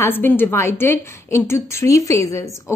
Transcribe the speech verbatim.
has been divided into three phases.